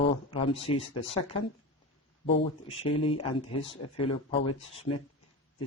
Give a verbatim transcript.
Ramses the Second, both Shelley and his fellow poet Smith